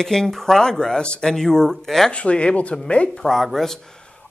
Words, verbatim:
making progress, and you were actually able to make progress